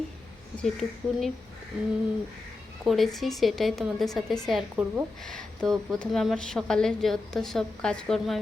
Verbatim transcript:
যেটুকুনি করেছি সেটাই তোমাদের সাথে শেয়ার করব। তো প্রথমে আমার সকালের যত সব কাজকর্ম